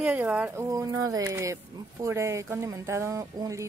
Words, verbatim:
Voy a llevar uno de puré condimentado, un litro.